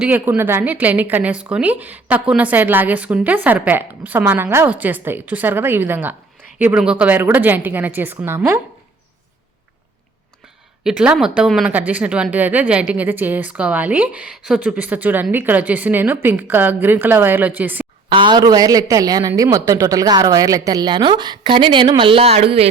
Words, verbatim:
ఎక్కువ ఉన్న దాన్ని ఇట్లా ఎన్నికి కనేసుకొని తక్కువ ఉన్న సైడ్ లాగేసుకుంటే సరిపే సమానంగా వచ్చేస్తాయి. చూసారు కదా ఈ విధంగా. ఇప్పుడు ఇంకొక వైర్ కూడా జాయింటింగ్ అనేది చేసుకున్నాము. ఇట్లా మొత్తం మనం కట్ చేసినటువంటిది అయితే జాయింటింగ్ అయితే చేసుకోవాలి. సో చూపిస్తా చూడండి. ఇక్కడ వచ్చేసి నేను పింక్ గ్రీన్ కలర్ వైర్లు వచ్చేసి ఆరు వైర్లు అయితే వెళ్ళానండి. మొత్తం టోటల్గా ఆరు వైర్లు అయితే వెళ్ళాను. కానీ నేను మళ్ళీ అడుగు